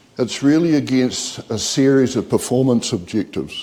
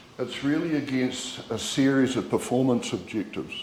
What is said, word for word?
It's really against a series of performance objectives.